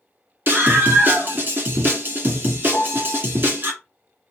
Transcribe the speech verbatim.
(no speech)